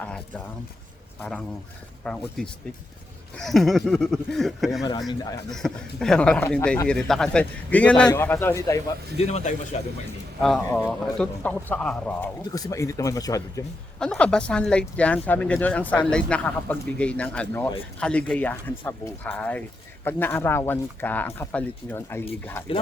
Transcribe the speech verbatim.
Adam, parang parang autistic. Kaya maraming ano, kaya maraming naiirita kasi ganyan lang kasi hindi tayo hindi naman tayo masyadong mainit. Oo, ito takot sa araw. Hindi kasi mainit naman masyado diyan. Ano ka ba, sunlight diyan? Sabi nga doon ang sunlight nakakapagbigay ng ano, kaligayahan sa buhay. Pag naarawan ka, ang kapalit niyon ay ligaya.